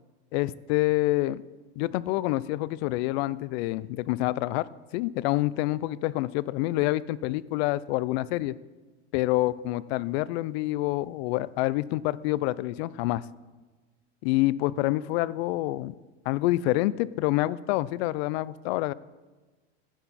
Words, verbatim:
Este, yo tampoco conocía el hockey sobre hielo antes de, de comenzar a trabajar, ¿sí? Era un tema un poquito desconocido para mí, lo había visto en películas o algunas series, pero como tal, verlo en vivo o ver- haber visto un partido por la televisión, jamás. Y pues para mí fue algo, algo diferente, pero me ha gustado, sí, la verdad me ha gustado. Ahora,